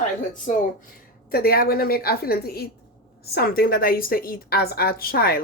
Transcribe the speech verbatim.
childhood. So today I'm going to make a filling to eat something that I used to eat as a child.